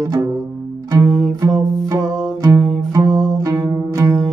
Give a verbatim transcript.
do, mi, fa, fa, mi, fa, mi.